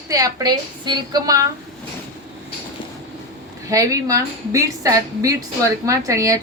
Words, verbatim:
તે આપણે સિલ્કમાં હેવીમાં beads beads વર્કમાં ચણિયા